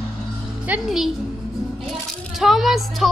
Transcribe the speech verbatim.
Suddenly, Thomas told